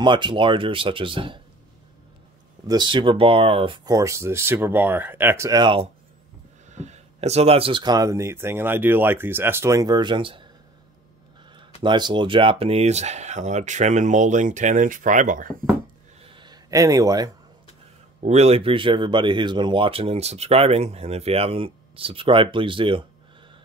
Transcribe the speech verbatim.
much larger, such as the Super Bar, or of course the Super Bar X L. And so that's just kind of the neat thing. And I do like these Estwing versions. Nice little Japanese uh, trim and molding ten inch pry bar. Anyway, really appreciate everybody who's been watching and subscribing. And if you haven't subscribed, please do.